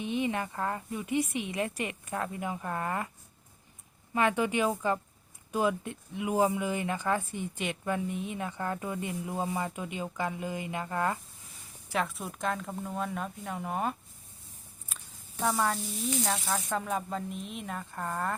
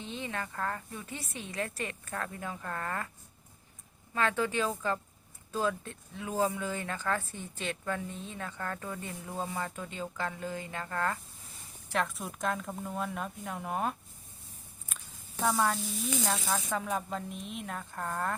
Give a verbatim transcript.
นี้นะคะอยู่ที่สี่และเจ็ดค่ะพี่น้องคะมาตัวเดียวกับตัวรวมเลยนะคะสี่เจ็ดวันนี้นะคะตัวเด่นรวมมาตัวเดียวกันเลยนะคะจากสูตรการคำนวณเนาะพี่น้องเนาะประมาณนี้นะคะสำหรับวันนี้นะคะ